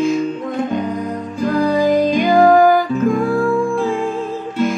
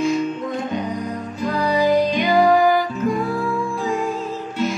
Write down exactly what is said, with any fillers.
Wherever you're going,